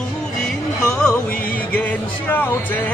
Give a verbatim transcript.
人可为言小姐。